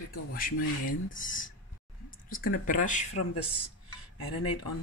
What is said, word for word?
Go wash my hands. I'm just gonna brush from this marinade on